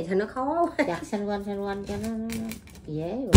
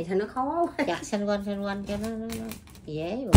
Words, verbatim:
Thì nó khó. Chặt xanh quanh xanh quanh cho nó dễ.